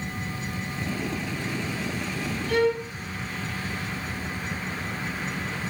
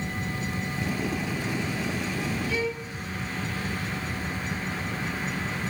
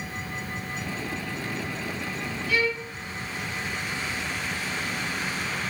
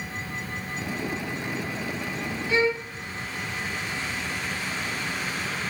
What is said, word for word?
(no speech)